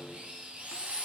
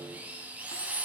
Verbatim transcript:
(no speech)